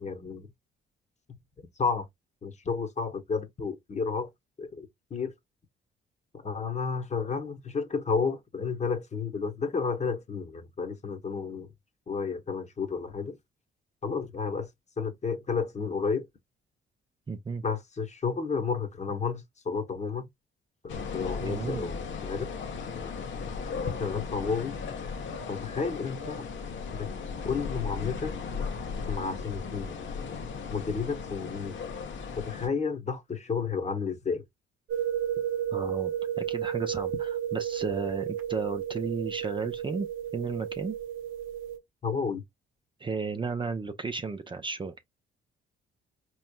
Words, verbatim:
يعني صعب، الشغل صعب بجد وفيه إرهاق كتير. أنا شغال في شركة هواو بقالي ثلاث سنين دلوقتي، داخل على ثلاث سنين، يعني بقالي سنتين وشوية، ثمان شهور ولا حاجة. خلاص هبقى سنة ثلاث سنين قريب. مهم. بس الشغل مرهق، أنا مهندس اتصالات عموما، هي مهندسة أو مش عارف، شغال في هواوي. فتخيل أنت كل معاملتك مع سنتين، مديرينك سنتين، فتخيل ضغط الشغل هيبقى عامل إزاي. اه، اكيد حاجة صعبة. بس آه، انت قلت لي شغال فين فين المكان؟ هواوي. آه لا لا، اللوكيشن بتاع الشغل.